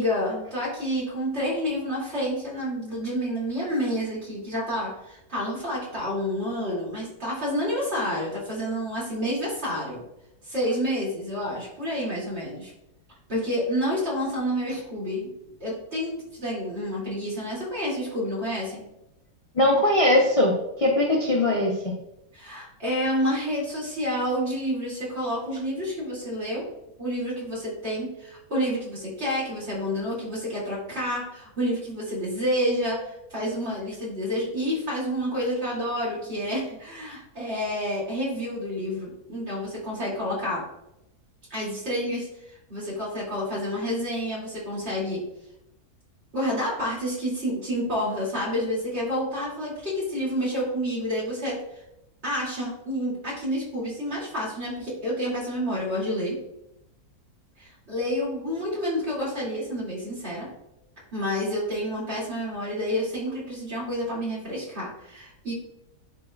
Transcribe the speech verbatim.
Amiga, tô aqui com três livros na frente na, de mim, na minha mesa aqui, que já tá, tá, não vou falar que tá há um ano, mas tá fazendo aniversário, tá fazendo, assim, mêsversário. Seis meses, eu acho, por aí mais ou menos. Porque não estou lançando no meu Scooby. Eu tenho, tenho uma preguiça nessa, eu conheço o Scooby, não conhece? Não conheço. Que aplicativo é esse? É uma rede social de livros. Você coloca os livros que você leu, o livro que você tem, o livro que você quer, que você abandonou, que você quer trocar, o livro que você deseja, faz uma lista de desejos e faz uma coisa que eu adoro, que é, é review do livro. Então você consegue colocar as estrelas, você consegue colo- fazer uma resenha, você consegue guardar partes que se- te importam, sabe? Às vezes você quer voltar e falar, por que que esse livro mexeu comigo? Daí você acha em- aqui no Scooby, assim, mais fácil, né? Porque eu tenho péssima memória, eu gosto de ler. Leio muito menos do que eu gostaria, sendo bem sincera. Mas eu tenho uma péssima memória, daí eu sempre preciso de uma coisa pra me refrescar. E